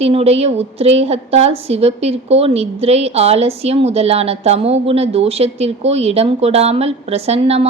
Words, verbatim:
சிவத்தினுடைய உத்ரேகத்தால் சிவப்பிற்கோ நித்ரை ஆலசியம் முதலான தமோகுண தோஷத்திற்கோ இடம் கொடாமல் பிரசன்னமாக